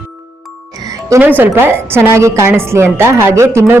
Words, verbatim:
ಇನ್ನೊಂದು ಸ್ವಲ್ಪ ಚೆನ್ನಾಗಿ ಕಾಣಿಸ್ಲಿ ಅಂತ ಹಾಗೆ ತಿನ್ನೋ